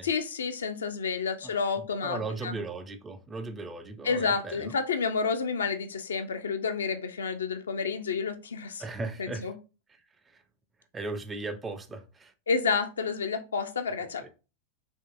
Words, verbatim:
Sì, sì, senza sveglia, ce l'ho Ah, però l'orologio automatica. biologico, l'orologio biologico, vabbè Esatto, bello. infatti il mio amoroso mi maledice sempre, che lui dormirebbe fino alle due del pomeriggio, io lo tiro sempre giù. E lo svegli apposta. Esatto, lo sveglio apposta perché Eh, sì. c'ha